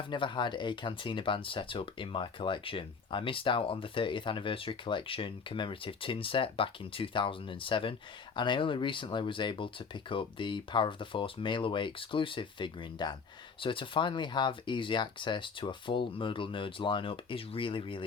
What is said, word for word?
I've never had a Cantina band set up in my collection. I missed out on the thirtieth anniversary collection commemorative tin set back in two thousand seven, and I only recently was able to pick up the Power of the Force Mail Away exclusive figure in Dan. So to finally have easy access to a full Modal Nerds lineup is really really